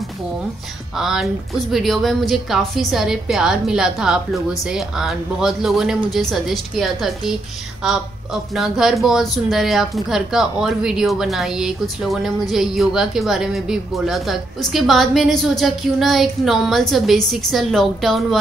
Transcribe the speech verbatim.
Home. And उस video में मुझे काफ़ी सारे प्यार मिला था आप लोगों से। एंड बहुत लोगों ने मुझे सजेस्ट किया था कि आप अपना घर बहुत सुंदर है, आप घर का और वीडियो बनाइए। कुछ लोगों ने मुझे योगा के बारे में भी बोला था। उसके बाद मैंने सोचा क्यों ना एक नॉर्मल सा बेसिक सा लॉकडाउन